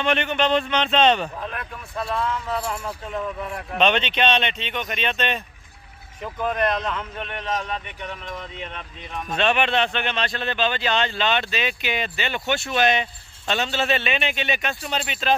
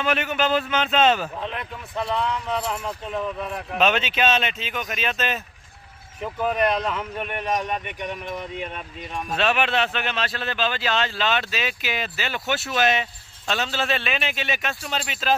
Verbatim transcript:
अस्सलामुअलैकुम बाबा उस्मान साहब। वालेकुम सलाम व रहमतुल्लाहि व बरकातहू। बाबा जी क्या हाल है, ठीक हो, खैरियत है? शुक्र है अल्हम्दुलिल्लाह, अल्लाह के करम रब्बी रहमत। जबरदस्त हो गया माशाल्लाह से बाबा जी, आज लाड देख के दिल खुश हुआ है अल्हम्दुलिल्लाह से। लेने के लिए कस्टमर भी इतना